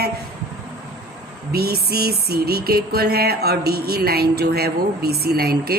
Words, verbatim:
B C C D के equal है और डी ई लाइन जो है वो बी सी लाइन के